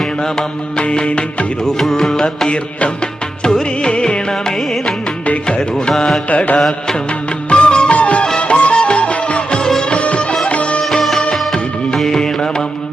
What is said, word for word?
ചൊരിയേണമമ്മേ നിൻ തിരുവുള്ള തീർത്ഥം ചൊരിയേണമേ നിന്റെ കരുണാകടാക്ഷം